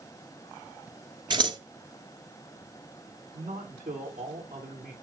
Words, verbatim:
Not until all other meat